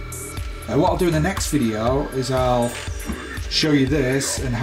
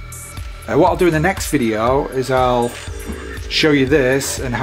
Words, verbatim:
Uh, what I'll do in the next video is I'll show you this and how